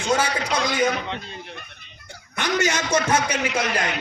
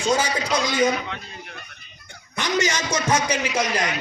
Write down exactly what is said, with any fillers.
छोड़ा के ठग लियो, हम भी आपको ठग कर निकल जाएंगे।